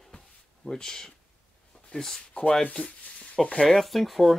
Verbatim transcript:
which is quite okay, I think, for